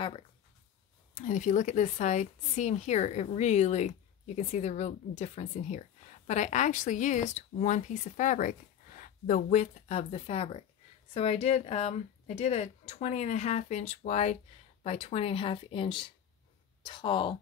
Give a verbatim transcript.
fabric. And if you look at this side seam here, it really, you can see the real difference in here. But I actually used one piece of fabric, the width of the fabric. So I did um, I did a twenty and a half inch wide by twenty and a half inch tall